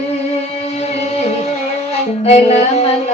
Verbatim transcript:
Ela